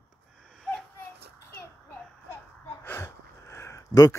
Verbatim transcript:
Donc